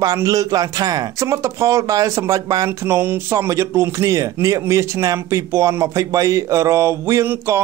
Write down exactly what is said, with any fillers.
បានលើកឡើងថាសមិទ្ធផលដែលសម្រេចបានក្នុងសមយុទ្ធរួមគ្នានាមាសឆ្នាំពីរពាន់ម្ភៃបីរវាងកង